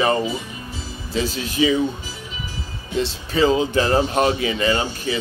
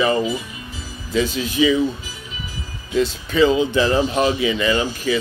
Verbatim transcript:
Yo, this is you, this pill that I'm hugging and I'm kissing.